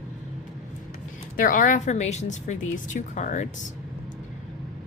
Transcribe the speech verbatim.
There are affirmations for these two cards.